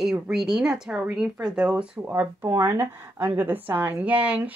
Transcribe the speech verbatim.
a reading, a tarot reading for those who are born under the sign Yang,